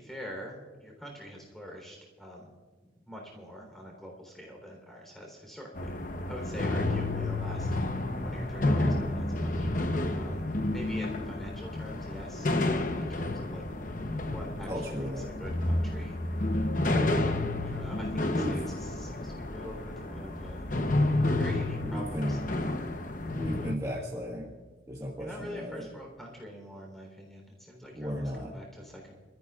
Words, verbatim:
fair, your country has flourished um, much more on a global scale than ours has historically. I would say arguably the last twenty or thirty years have not so much. Um, maybe in financial terms, yes. In terms of like what actually makes a good country. I don't know. I think the States seems to be riddled with a lot of uh, very unique problems. You've been backsliding. There's no question. You're not really a first world country anymore, in my opinion. It seems like you're almost going back to second